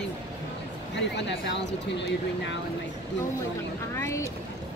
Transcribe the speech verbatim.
How do you find that balance between what you're doing now and like being oh my God. I